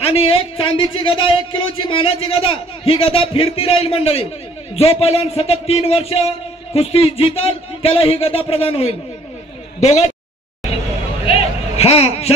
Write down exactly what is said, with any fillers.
आणि एक चांदीची गदा, एक किलोची मानाची गदा, ही गदा फिरती राहील मंडळी. जो पहिलवान सतत तीन वर्ष कुस्ती जितल त्याला ही गदा प्रदान होईल. दोघा हा